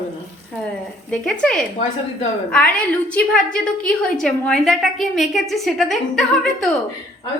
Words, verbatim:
হ্যাঁ দেখেছেন, পয়সা দিতে হবে। আরে লুচি ভাজছে তো কি হয়েছে, ময়দাটা কে মেখেছে সেটা দেখতে হবে তো।